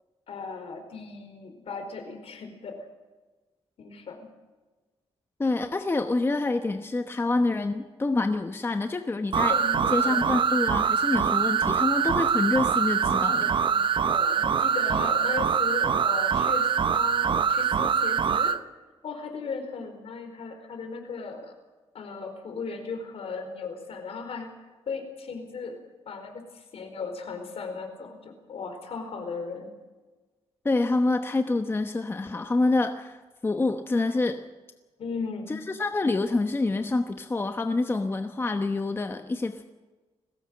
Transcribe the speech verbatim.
呃低 budget 一点的地方。对，而且我觉得还有一点是，台湾的人都蛮友善的，就比如你在街上问路啊，还是你有什么问题，他们都会很热心的指导你。对，我记得那一次我去试去试鞋子，哇，他的人很 nice，他他的那个呃服务员就很友善，然后还会亲自把那个鞋给我穿上那种，就哇超好的人。对，他们的态度真的是很好，他们的服务真的是，真的嗯，是算是旅游城市里面算不错哦他们那种文化旅游的一些